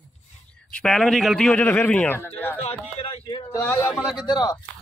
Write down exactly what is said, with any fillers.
Spelling की गलती हो जाए तो फिर भी नहीं आ।